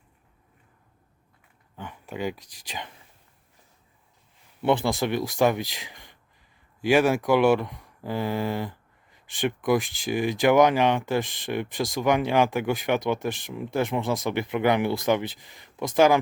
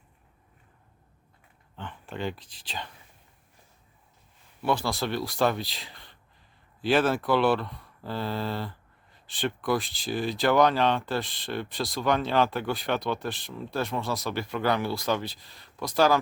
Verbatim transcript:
O, tak jak widzicie. Można sobie ustawić jeden kolor, e, szybkość działania, też przesuwania tego światła też, też można sobie w programie ustawić. Postaram